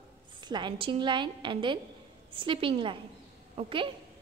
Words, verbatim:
slanting line and then slipping line. Okay.